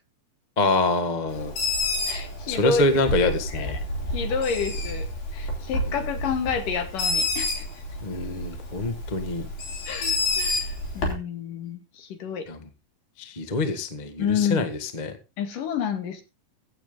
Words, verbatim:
ああ、それはそれでなんかひどいです嫌ですね。ひどいです。せっかく考えてやったのに。うーん、本当に。いうーん、ひどい。や、ひどいですね。う許せないでん。すね。え、そうなんです。